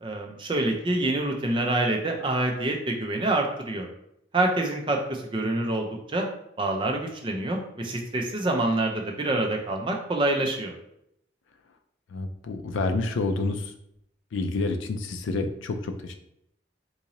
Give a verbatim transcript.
Eee, şöyle ki yeni rutinler ailede aidiyet ve güveni arttırıyor. Herkesin katkısı görünür oldukça bağlar güçleniyor ve stresli zamanlarda da bir arada kalmak kolaylaşıyor. Ya, bu vermiş olduğunuz bilgiler için sizlere çok çok teşekkür